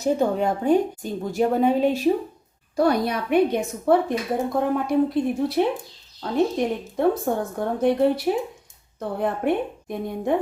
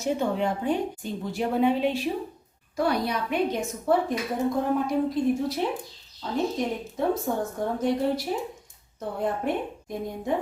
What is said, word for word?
છે તો હવે આપણે સિંગ ભુજિયા બનાવી લઈશું। તો અહીંયા આપણે ગેસ ઉપર તેલ ગરમ કરવા માટે મૂકી દીધું છે અને તેલ એકદમ સરસ ગરમ થઈ ગયું છે। તો હવે આપણે તેની અંદર